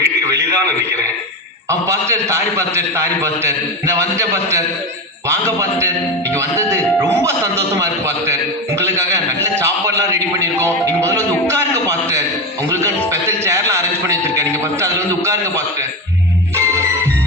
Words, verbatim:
வீட்டுக்கு வெளியதான் நிக்கிறேன். அவன் pastor sorry pastor sorry pastor இந்த வந்த பாஸ்டர் வாங்க பாஸ்டர், நீங்க வந்தது ரொம்ப சந்தோஷமா இருக்கு பாஸ்டர். உங்களுக்காக நல்ல சாப்பாடுலாம் ரெடி பண்ணிருக்கோம். நீங்க முதல்ல வந்து உட்காருங்க பாஸ்டர். உங்களுக்கு ஸ்பெஷல் சேர்லாம் அரேஞ்ச் பண்ணி வச்சிருக்கேன். நீங்க ஃபர்ஸ்ட் அதுல வந்து உட்காருங்க பாஸ்டர்.